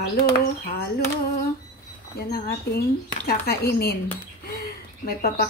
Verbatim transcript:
Halo, halo. Yan ang ating kakainin. May papak